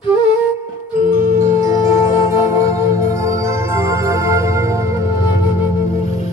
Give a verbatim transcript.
(no speech)